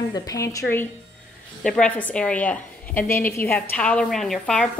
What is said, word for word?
the pantry, the breakfast area, and then if you have tile around your fireplace,